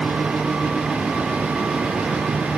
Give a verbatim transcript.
(no speech)